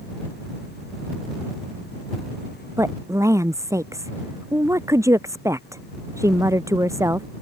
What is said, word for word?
But land's sakes, what could you expect? She muttered to herself